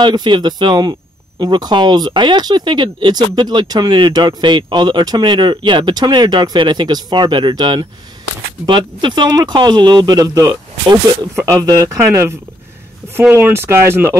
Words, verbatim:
Biography of the film recalls, I actually think it, it's a bit like Terminator Dark Fate, or Terminator, yeah, but Terminator Dark Fate I think is far better done. But the film recalls a little bit of the open, of the kind of forlorn skies and the